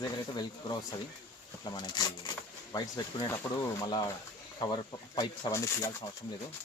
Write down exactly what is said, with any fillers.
దగ్గర అయితే వెల్క్రో వస్తుంది. ఇట్లా మనకి వైట్స్ పెట్టుకునేటప్పుడు మళ్ళీ కవర్ పైప్స్ అవన్నీ తీయాల్సిన అవసరం లేదు.